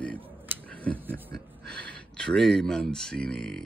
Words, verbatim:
Trey Mancini.